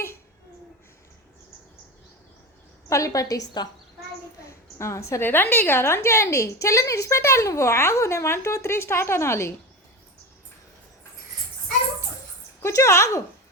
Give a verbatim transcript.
పల్లి పట్టిస్తా. సరే రండి, ఇక రన్ చేయండి. చెల్లిని విడిచిపెట్టాలి నువ్వు. ఆగు, నేను వన్ టూ త్రీ స్టార్ట్ అనాలి. కూర్చో, ఆగు.